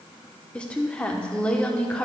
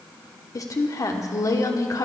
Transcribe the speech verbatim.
His two hands lay on the carpet.